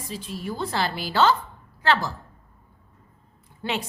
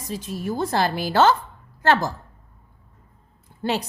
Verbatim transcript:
which we use are made of rubber. Next,